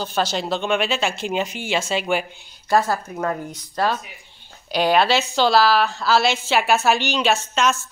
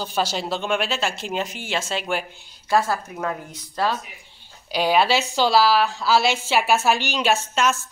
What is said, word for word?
sto facendo. Come vedete anche mia figlia segue Casa a Prima Vista. Sì. E adesso la Alessia casalinga sta